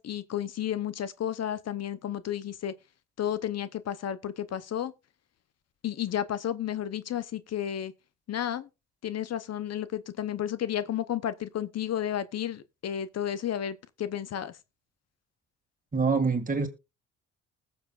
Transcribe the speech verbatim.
y coinciden muchas cosas. También, como tú dijiste, todo tenía que pasar porque pasó y, y ya pasó, mejor dicho. Así que nada, tienes razón en lo que tú también. Por eso quería como compartir contigo, debatir eh, todo eso y a ver qué pensabas. No, muy interesante.